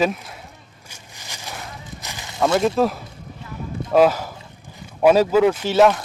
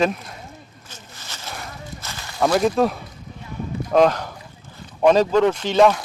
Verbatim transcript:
আমরা কিন্তু অনেক বড় টিলা